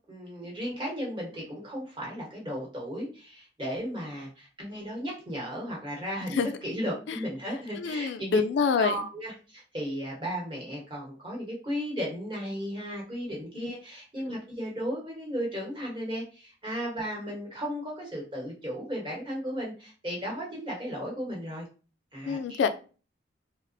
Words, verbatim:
Ừm, riêng cá nhân mình thì cũng không phải là cái độ tuổi để mà ăn ngay nói nhắc nhở hoặc là ra hình thức kỷ luật với mình hết. Ừm, Tuy nhiên đúng con rồi. nha, thì, à, ba mẹ còn có những cái quy định này ha, quy định kia, nhưng mà bây giờ đối với cái người trưởng thành rồi nè, à, và mình không có cái sự tự chủ về bản thân của mình, thì đó chính là cái lỗi của mình rồi. À. Ừm, chuẩn.